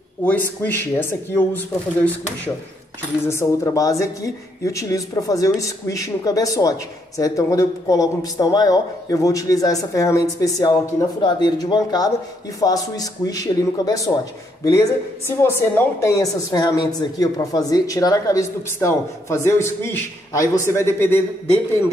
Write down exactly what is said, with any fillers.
o squish. Essa aqui eu uso para fazer o squish, ó. Utilizo essa outra base aqui e utilizo para fazer o squish no cabeçote, certo? Então, quando eu coloco um pistão maior, eu vou utilizar essa ferramenta especial aqui na furadeira de bancada e faço o squish ali no cabeçote, beleza? Se você não tem essas ferramentas aqui para fazer, tirar a cabeça do pistão, fazer o squish, aí você vai depender, depender